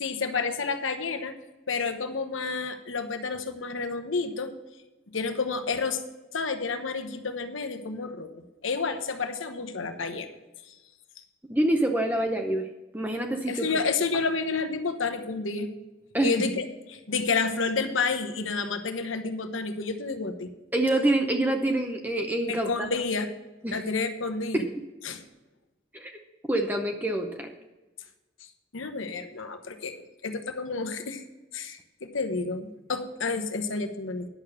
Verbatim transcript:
Sí, se parece a la cayena, pero es como más, los pétalos son más redonditos, tiene como, es rosada y tiene amarillito en el medio y como rojo. E igual, se parece mucho a la cayena. Yo ni sé cuál es la baya libre. Imagínate si eso, yo, eso yo lo vi en el jardín botánico un día. Y yo dije, di que la flor del país y nada más está en el jardín botánico. Yo te digo a ti. Ellos la tienen, ellos la tienen eh, en escondida. La tienen escondida. Cuéntame qué otra. Déjame ver, no, porque esto está como. ¿Qué te digo? Oh, ah, esa ya te mandé.